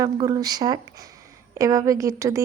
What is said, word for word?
সবগুলো শাক এভাবে গিট্টু দিয়ে